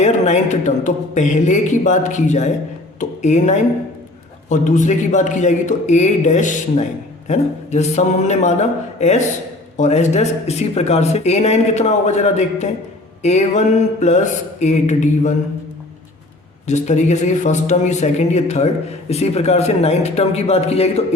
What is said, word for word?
Ninth term, तो पहले की बात की जाए तो ए नाइन और दूसरे की बात की जाएगी तो ए डैश नाइन, है ना। जैसे सम हमने माना एस और एस डैश, इसी प्रकार से ए नाइन कितना होगा जरा देखते हैं, ए one plus eight D one. जिस तरीके से ये फर्स्ट टर्म, ये सेकेंड, ये थर्ड, इसी प्रकार से नाइन्थ टर्म की बात की जाएगी तो